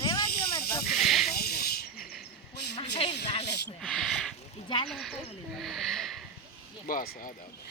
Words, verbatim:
બસ